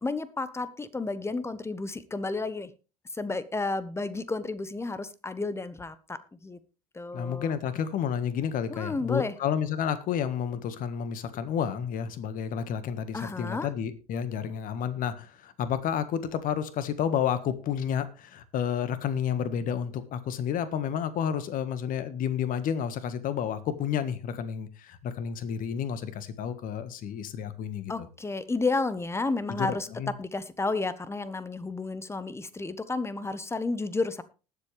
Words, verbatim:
Menyepakati pembagian kontribusi, kembali lagi nih, seba eee, bagi kontribusinya harus adil dan rata, gitu. Nah, mungkin yang terakhir aku mau nanya gini kali, Kak, ya, Mhm, bu boleh. kalau misalkan aku yang memutuskan memisahkan uang ya, sebagai laki-laki yang tadi Ah safety net hah. tadi, ya, jaring yang aman. Nah, apakah aku tetap harus kasih tahu bahwa aku punya, eee, rekening yang berbeda untuk aku sendiri, apa memang aku harus, eee, maksudnya diem-diem aja nggak usah kasih tahu bahwa aku punya nih rekening rekening sendiri ini, nggak usah dikasih tahu ke si istri aku ini, gitu? Oke, idealnya memang Jujur harus atau tetap dikasih tahu ya, karena yang namanya hubungan suami istri itu kan memang harus saling jujur sa